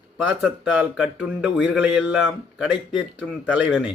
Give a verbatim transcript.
பாசத்தால் கட்டுண்ட உயிர்களையெல்லாம் கடை தேற்றும் தலைவனே,